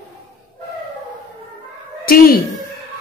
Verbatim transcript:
T